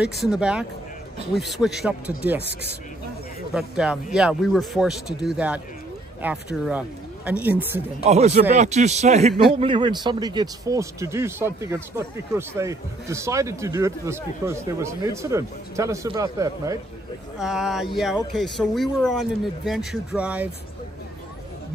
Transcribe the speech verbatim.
Brakes in the back, we've switched up to discs. But um, yeah, we were forced to do that after uh, an incident. I was about to say, normally when somebody gets forced to do something, it's not because they decided to do it, it's because there was an incident. Tell us about that, mate. Uh, yeah, okay, so we were on an adventure drive